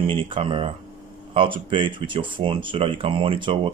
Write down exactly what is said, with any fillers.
mini camera, how to pair it with your phone so that you can monitor what